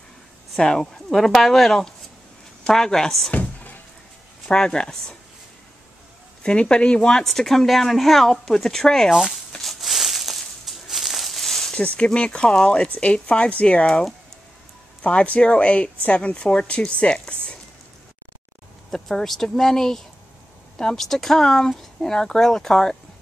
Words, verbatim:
So, little by little, progress, progress. If anybody wants to come down and help with the trail, just give me a call. It's eight five zero, five zero eight, seven four two six. The first of many dumps to come in our Gorilla Cart.